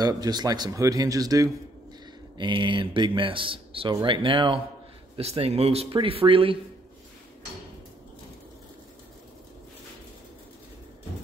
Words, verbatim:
up just like some hood hinges do, and big mess. So right now, this thing moves pretty freely.